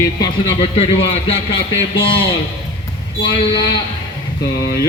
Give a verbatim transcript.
Pass number thirty-one, Jack Captain ball. Wala. So,